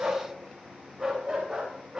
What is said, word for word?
(no speech)